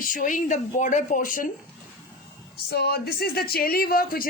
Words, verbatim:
Showing the border portion. So this is the cheli work which